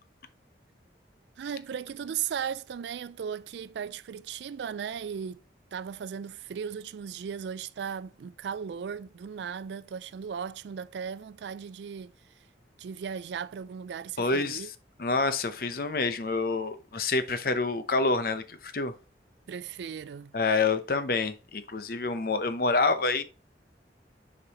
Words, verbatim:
Ai, por aqui tudo certo também. Eu tô aqui perto de Curitiba, né? E tava fazendo frio os últimos dias. Hoje tá um calor do nada. Tô achando ótimo. Dá até vontade de, de viajar pra algum lugar. E você fez Pois, isso? nossa, eu fiz o mesmo. Eu, você prefere o calor, né, do que o frio? Prefiro. É, eu também. Inclusive, eu, mo- eu morava aí